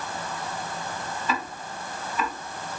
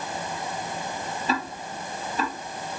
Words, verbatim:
(no speech)